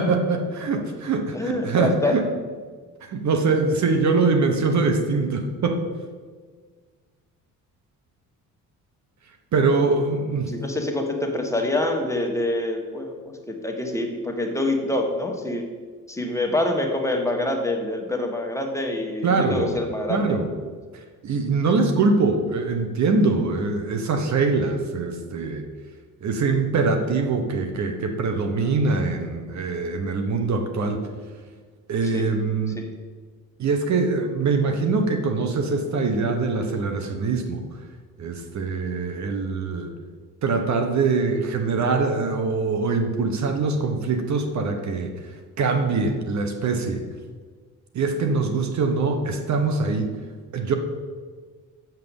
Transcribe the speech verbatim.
No sé, sí, yo lo dimensiono distinto. Pero, Sí, no sé, ese concepto empresarial de, de, bueno, pues que hay que seguir, porque dog eat dog, ¿no? Si, si me paro, me come el más grande, el, el perro más grande y yo tengo que ser claro, el más grande. claro. Y no les culpo, eh, entiendo eh, esas reglas, este, ese imperativo que, que- que predomina en, eh, en el mundo actual. Sí, Em, sí, y es que me imagino que conoces esta idea del aceleracionismo, este, el tratar de generar eh, o, o impulsar los conflictos para que cambie la especie. Y es que nos guste o no, estamos ahí. Yo